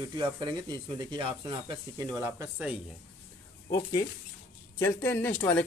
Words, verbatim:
YouTube आप करेंगे तो इसमें देखिए ऑप्शन आपका सेकेंड वाला आपका सही है। ओके, चलते हैं नेक्स्ट वाले